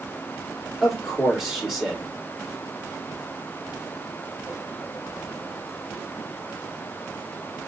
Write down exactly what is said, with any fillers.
"Of course," she said.